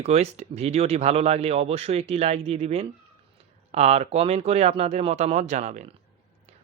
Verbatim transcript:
Request, ভিডিওটি ভালো লাগলে অবশ্যই একটি লাইক দিয়ে দিবেন আর কমেন্ট করে আপনাদের মতামত জানাবেন।